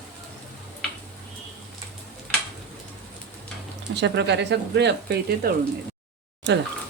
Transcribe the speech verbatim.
अशा प्रकारे सगळे अप्पे इथे तळून घेते. चला